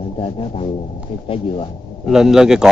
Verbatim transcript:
Trên nó bằng cái trái dừa. Lên lên cái cột